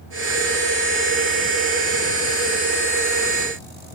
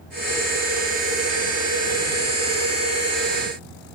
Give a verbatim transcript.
(no speech)